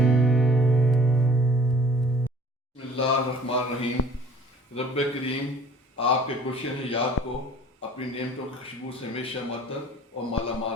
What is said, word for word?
बिस्मिल्लाहिर्रहमानिर्रहीम। रब्बे करीम आपके गुलशन हयात को अपनी नेमतों की खुशबू से हमेशा मअतल और माला माल